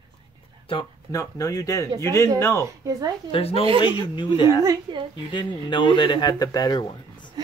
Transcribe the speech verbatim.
Don't. No, no, you didn't. Yes, you I didn't did. know. Yes, I did. There's no way you knew that. Yes, I did. You didn't know that it had the better ones.